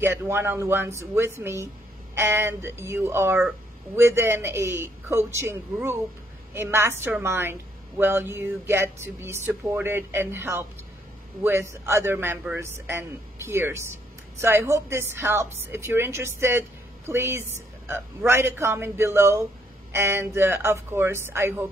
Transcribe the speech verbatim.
get one-on-ones with me and you are within a coaching group, a mastermind, well, you get to be supported and helped with other members and peers. So I hope this helps. If you're interested, please uh, write a comment below. And uh, of course, I hope